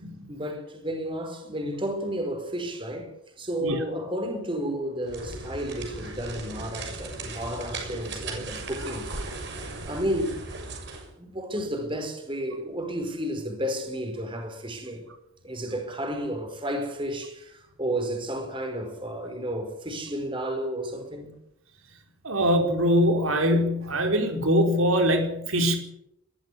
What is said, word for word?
But when you ask, when you talk to me about fish, right? Yeah. So according to the style which was done in Maharashtra, Maharashtrian style of cooking, I mean, what is the best way? What do you feel is the best meal to have a fish meal? Is it a curry or a fried fish, or is it some kind of uh, you know fish vindaloo or something? Uh, bro, I I will go for like fish